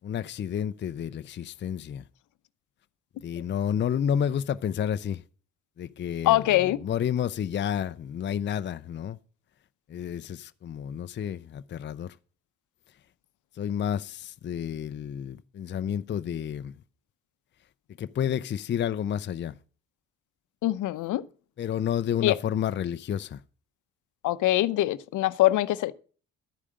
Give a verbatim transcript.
un accidente de la existencia. Y no, no, no me gusta pensar así, de que okay. morimos y ya no hay nada, ¿no? Eso es como, no sé, aterrador. Soy más del pensamiento de, de que puede existir algo más allá, Uhum. pero no de una E, forma religiosa. ok, de una forma em que se,